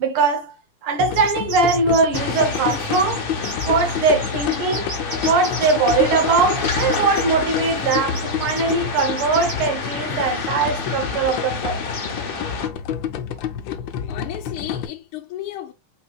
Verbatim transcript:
because understanding where your user comes from, what's their thinking, what's they worried about, and what motivates them to finally convert can change the entire structure of the funnel. Honestly, it took me a